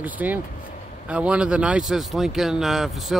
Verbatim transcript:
Augustine, uh, one of the nicest Lincoln uh, facilities.